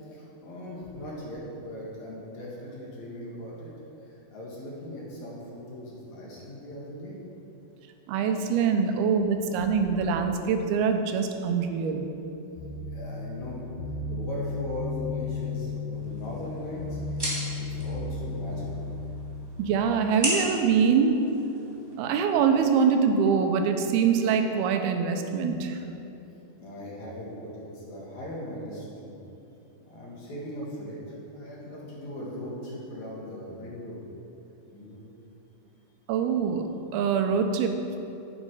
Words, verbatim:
Oh, not yet, but I'm definitely dreaming about it. I was looking at some photos of Iceland the other day. Iceland, oh, that's stunning. The landscapes there are just unreal. Yeah, I know. The waterfalls, the glaciers, the northern lights, it's all so magical. Yeah, have you ever been? Uh, I have always wanted to go, but it seems like quite an investment. I haven't, but it's uh, high on my list too. I'm saving up for it. I'd love to do a road trip around the Great Road. You know. Oh, a road trip.